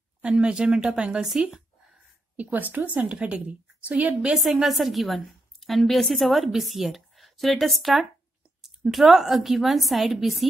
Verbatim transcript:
and measurement of angle C equals to seventy-five degree. So here base angles are given and base is our B C here. So let us start. Draw a given side B C